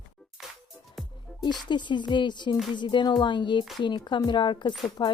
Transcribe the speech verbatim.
İşte sizler için diziden olan yepyeni kamera arkası paylaşımı